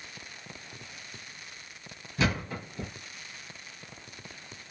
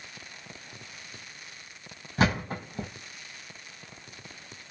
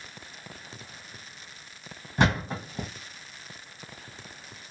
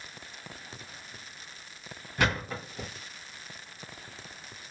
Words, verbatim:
(no speech)